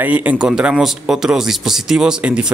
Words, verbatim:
Ahí encontramos otros dispositivos en diferentes